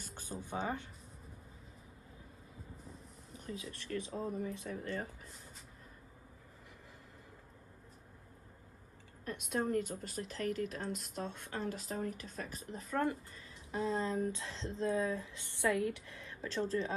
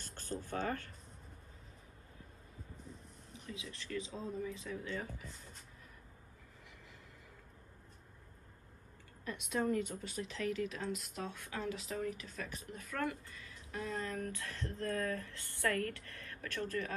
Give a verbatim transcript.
so far. Please excuse all the mess out there. It still needs obviously tidied and stuff, and I still need to fix the front and the side, which I'll do